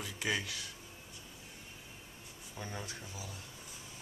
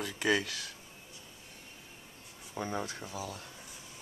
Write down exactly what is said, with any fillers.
Kees voor noodgevallen.